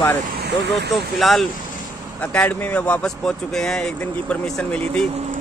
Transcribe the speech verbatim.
भारत। तो दोस्तों फिलहाल अकेडमी में वापस पहुंच चुके हैं, एक दिन की परमिशन मिली थी।